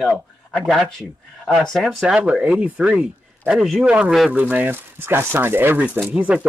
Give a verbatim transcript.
No, I got you. Uh, Sam Sadler, eighty-three. That is you on Ridley, man. This guy signed everything. He's like the